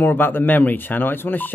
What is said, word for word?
more about the memory channel. I just want to